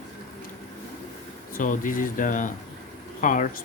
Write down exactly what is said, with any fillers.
So this is the hearts